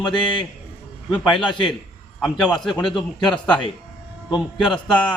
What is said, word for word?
मध्ये तुम्ही पाहिलं असेल आमच्या वासरे खोंडे जो मुख्य रस्ता आहे तो मुख्य रस्ता